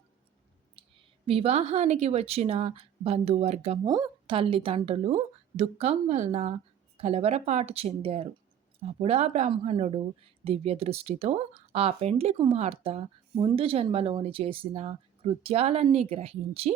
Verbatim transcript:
వివాహానికి వచ్చిన బంధువర్గము, తల్లిదండ్రులు దుఃఖం వలన కలవరపాటు చెందారు. అప్పుడు ఆ బ్రాహ్మణుడు దివ్య దృష్టితో ఆ పెండ్లి కుమార్తె ముందు జన్మలోని చేసిన కృత్యాలన్నీ గ్రహించి